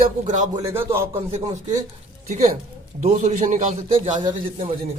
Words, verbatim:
आपको ग्राफ बोलेगा तो आप कम से कम उसके ठीक है दो सॉल्यूशन निकाल सकते हैं, ज्यादा ज्यादा जितने मर्जी निकाल